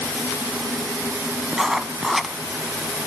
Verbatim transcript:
(no speech)